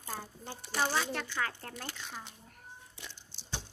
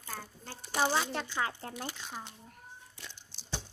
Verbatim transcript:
เราว่าจะขาดแต่ไม่ขาด